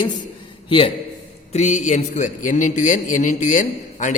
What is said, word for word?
means here three n square, n into n, n into n and